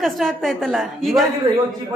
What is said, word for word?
ಕಷ್ಟ ಆಗ್ತಾ ಇತ್ತಲ್ಲ ಈಗ